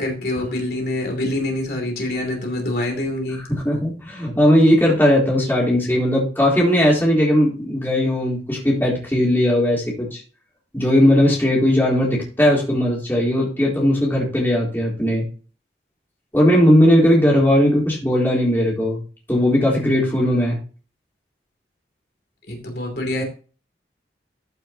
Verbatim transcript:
करके वो बिल्ली ने बिल्ली ने नहीं सॉरी चिड़िया ने तुम्हें दुआएँ दी होंगी। हाँ, मैं यही करता रहता हूँ स्टार्टिंग से ही मतलब काफ़ी हमने ऐसा नहीं किया कि हम गए हों, कुछ भी पेट खरीद लिया हो ऐसे कुछ। जो भी मतलब स्ट्रे कोई जानवर दिखता है उसको मदद चाहिए होती है तो हम उसको घर पे ले आते हैं अपने। और मेरी मम्मी ने भी कभी घर वालों ने भी कुछ बोला नहीं मेरे को, तो वो भी काफ़ी ग्रेटफुल हूँ मैं। ये तो बहुत बढ़िया है।